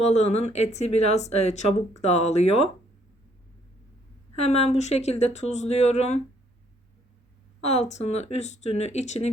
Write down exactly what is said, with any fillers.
balığının eti biraz e, çabuk dağılıyor. Hemen bu şekilde tuzluyorum. Altını, üstünü, içini